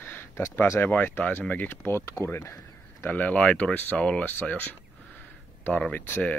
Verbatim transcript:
Tästä pääsee vaihtamaan esimerkiksi potkurin tälleen laiturissa ollessa, jos tarvitsee.